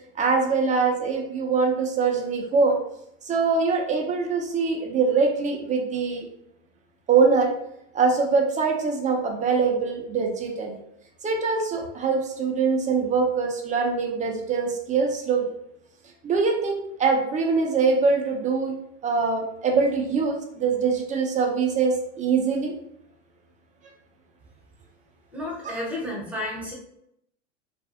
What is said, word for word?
as well as if you want to search the home, so you're able to see directly with the owner. Uh, so websites is now available digitally. So it also helps students and workers learn new digital skills slowly. Do you think everyone is able to do uh, able to use these digital services easily? Not everyone finds it